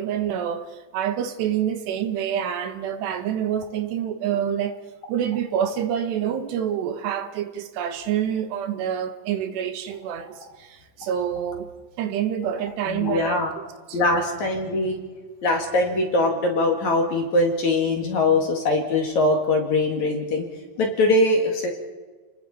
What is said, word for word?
Even uh, I was feeling the same way, and uh, back then I was thinking, uh, like, would it be possible, you know, to have the discussion on the immigration ones? So again, we got a time where Yeah, last time we last time we talked about how people change, how societal shock or brain drain thing. But today,